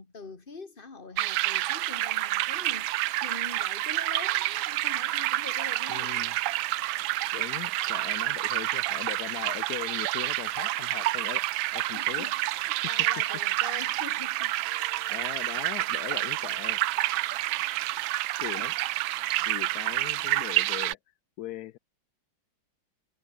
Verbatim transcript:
từ phía xã hội hay là từ phía xung quanh nếu mình mình dạy cho nó lớn không phải ai cũng được đâu ừ. Đúng, trời nói vậy thôi chứ họ được làm nào ở quê nhiều khi nó còn hát không học hơn ở, ở thành phố à, đó, để lại với cậu cười lắm nhiều cái vấn đề về quê